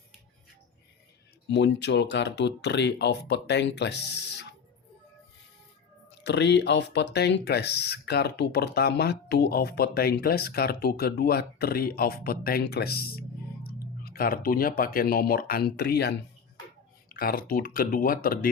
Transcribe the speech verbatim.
muncul kartu Three of Pentacles. Three of Pentacles, kartu pertama Two of Pentacles, kartu kedua Three of Pentacles. Kartunya pakai nomor antrian. Kartu kedua terdiri